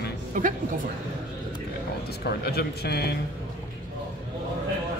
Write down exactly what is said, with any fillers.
Okay, go for it. Okay, I'll discard a Jump Chain.